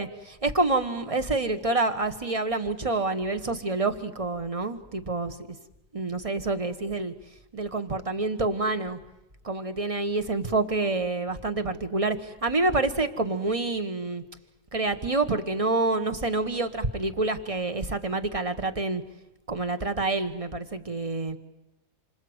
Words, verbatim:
Es como ese director así habla mucho a nivel sociológico, ¿no? Tipo, no sé, eso que decís del, del comportamiento humano, como que tiene ahí ese enfoque bastante particular. A mí me parece como muy creativo porque no, no sé, no vi otras películas que esa temática la traten como la trata él. Me parece que,